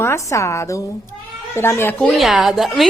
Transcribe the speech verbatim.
assado pela minha cunhada.